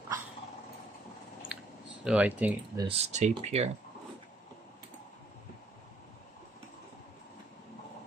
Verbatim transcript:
So I think there's tape here.